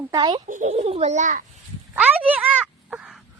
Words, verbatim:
Tay? Wala. Ay, di ah!